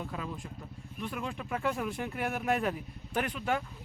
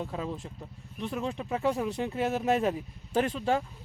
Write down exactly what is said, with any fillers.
खराब होऊ शकतं. दुसरी गोष्ट, प्रकाश संश्लेषण क्रिया जर नाही झाली तरीसुद्धा